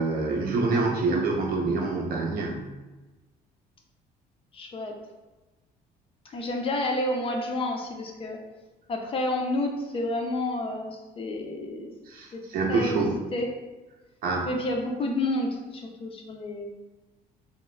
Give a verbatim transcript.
heu, une journée entière de randonnée en montagne. Chouette. Et j'aime bien y aller au mois de juin aussi parce qu'après en août, c'est vraiment, heu, c'est c'est C'est un peu très chaud. visité. Ah. Et puis il y a beaucoup de monde, surtout sur les